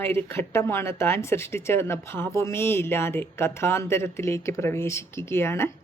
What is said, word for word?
ഒരു ഘട്ടമാണ് താൻ സൃഷ്ടിച്ചതെന്ന ഭാവമേ ഇല്ലാതെ കഥാന്തരത്തിലേക്ക് പ്രവേശിക്കുകയാണ്